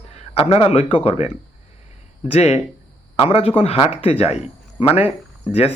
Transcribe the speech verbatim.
আপনারা লক্ষ্য করবেন যে আমরা যখন হাঁটতে যাই, মানে যে